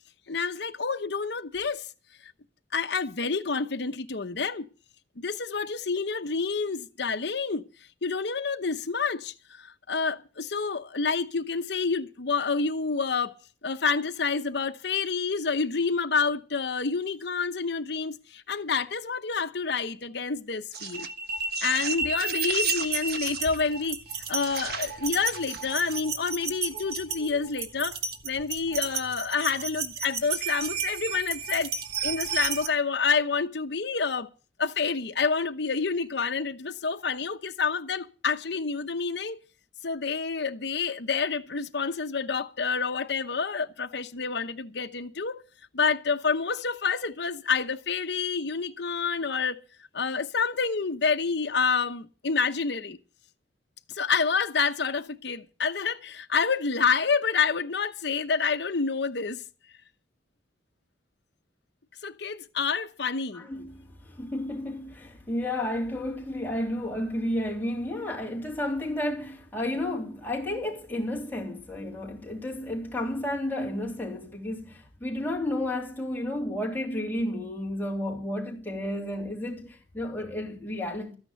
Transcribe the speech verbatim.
And I was like, oh, you don't know this. I, I very confidently told them, this is what you see in your dreams, darling. You don't even know this much. Uh, so, like you can say, you wa- uh, you uh, uh, fantasize about fairies, or you dream about uh, unicorns in your dreams, and that is what you have to write against this field. And they all believed me. And later, when we uh, years later, I mean, or maybe two to three years later, when we uh, I had a look at those slam books, everyone had said in the slam book, I, wa- I want to be uh, a fairy, I want to be a unicorn. And it was so funny. Okay, some of them actually knew the meaning, so they they their rep- responses were doctor or whatever profession they wanted to get into. But uh, for most of us, it was either fairy, unicorn, or uh, something very um, imaginary. So I was that sort of a kid, and then I would lie, but I would not say that I don't know this. So kids are funny. Yeah, I totally, I do agree. I mean, yeah, it is something that, uh, you know, I think it's innocence, uh, you know, it, it is, it comes under innocence because we do not know as to, you know, what it really means or what, what it is and is it, you know, a, a reality